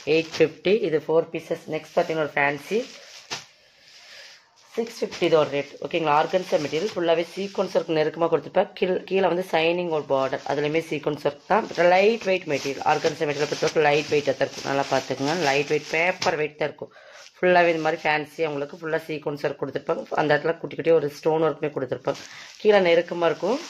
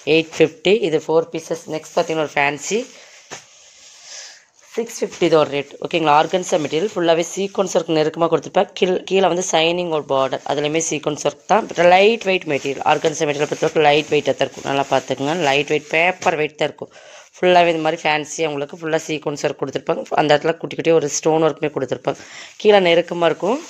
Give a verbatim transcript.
Eight fifty. இது four pieces. Next பார்த்தீங்கன்னா ஒரு ஃபேன்சி சிக்ஸ் ஃபிஃப்டி இதோட ரேட். ஓகேங்களா. ஆர்கன்ஸா மெட்டீரியல் ஃபுல்லாகவே சீக்வன்ஸ் ஒர்க் நெருக்கமாக கொடுத்துருப்பேன். கீழே கீழே வந்து சைனிங் ஒரு பார்டர், அதுலேயுமே சீக்வன்ஸ் ஒர்க் தான். Light weight material. Organza material பொறுத்தவரைக்கும் லைட் வெயிட்டாக தான் இருக்கும். நல்லா பார்த்துக்குங்க. லைட் வெயிட் பேப்பர் வெயிட் தான் இருக்கும். ஃபுல்லாகவே இந்த மாதிரி ஃபேன்சி அவங்களுக்கு ஃபுல்லாக சீக்வன்ஸ் ஒர்க் கொடுத்துருப்பாங்க. அந்த இடத்துல குட்டி குட்டியாக ஒரு ஸ்டோன் ஒர்க்குமே கொடுத்துருப்பாங்க. கீழே நெருக்கமாக இருக்கும்.